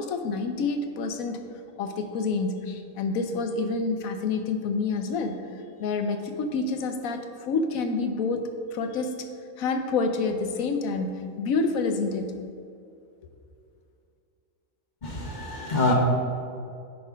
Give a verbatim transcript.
almost of ninety-eight percent of the cuisines. And this was even fascinating for me as well, where Mexico teaches us that food can be both protest and poetry at the same time. Beautiful, isn't it? Uh,